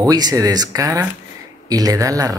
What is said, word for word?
Hoy se descara y le da la